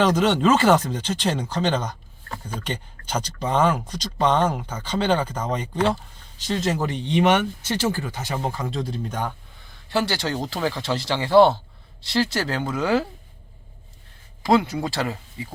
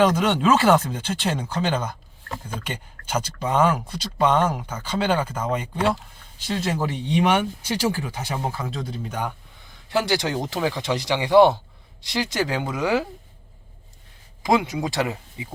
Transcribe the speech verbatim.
들은 이렇게 나왔습니다. 최초에는 카메라가. 그래서 이렇게 좌측방, 후측방 다 카메라가 이렇게 나와 있고요. 실주행거리 이만 칠천 킬로미터 다시 한번 강조드립니다. 현재 저희 오토메카 전시장에서 실제 매물을 본 중고차를 입고